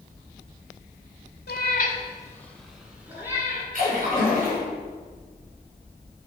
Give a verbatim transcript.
(no speech)